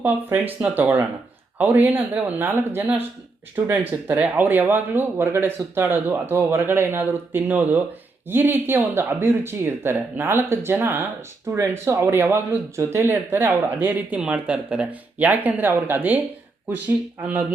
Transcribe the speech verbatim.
ಫ್ರೆಂಡ್ಸ್ನ ತಗೊಳ್ಳೋಣ. ಅವ್ರು ಏನಂದರೆ ಒಂದು ನಾಲ್ಕು ಜನ ಸ್ಟೂಡೆಂಟ್ಸ್ ಇರ್ತಾರೆ. ಅವ್ರು ಯಾವಾಗಲೂ ಹೊರಗಡೆ ಸುತ್ತಾಡೋದು ಅಥವಾ ಹೊರಗಡೆ ಏನಾದರೂ ತಿನ್ನೋದು ಈ ರೀತಿಯ ಒಂದು ಅಭಿರುಚಿ ಇರ್ತಾರೆ. ನಾಲ್ಕು ಜನ ಸ್ಟೂಡೆಂಟ್ಸು ಅವ್ರು ಯಾವಾಗಲೂ ಜೊತೆಲೇ ಇರ್ತಾರೆ. ಅವ್ರು ಅದೇ ರೀತಿ ಮಾಡ್ತಾ ಇರ್ತಾರೆ. ಯಾಕೆಂದರೆ ಅವ್ರಿಗೆ ಅದೇ ಖುಷಿ ಅನ್ನೋದನ್ನ